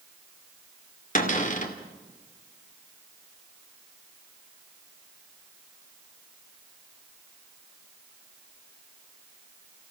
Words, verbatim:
(no speech)